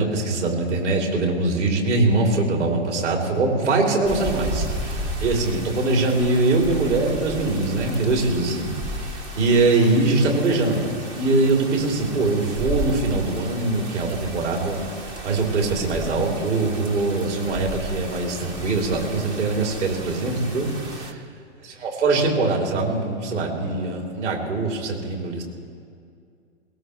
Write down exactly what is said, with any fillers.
pesquisando na internet, estou vendo alguns vídeos. Minha irmã foi para lá ano passado, falou, vai que você vai gostar demais. E assim, estou planejando eu, minha mulher e dois meninos, né? Tem dois filhos. E aí a gente está planejando. E aí eu estou pensando assim, pô, eu vou no final do ano, que é alta temporada, mas o preço vai ser mais alto, ou eu vou assim, uma época que é mais tranquila, sei lá, porque você tem minhas férias, por exemplo, viu? Fora de temporada, sei lá, sei lá em, em agosto, setembro,